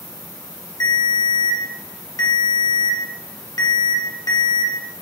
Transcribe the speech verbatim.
(no speech)